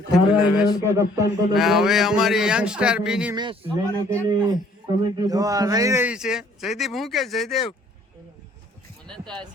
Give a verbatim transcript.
હવે અમારી યંગસ્ટાર બીની મેચ જોવા રહી રહી છે. જયદીપ હું કે જયદેવ